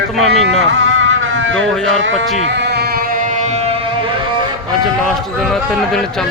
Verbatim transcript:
ਸੱਤਵਾਂ ਮਹੀਨਾ ਦੋ ਹਜ਼ਾਰ ਪੱਚੀ ਅੱਜ ਲਾਸਟ ਦਿਨ ਤਿੰਨ ਦਿਨ ਚੱਲ